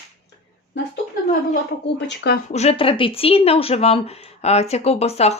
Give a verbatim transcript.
Наступна моя була покупочка, уже традиційна, вже вам а, ця ковбаса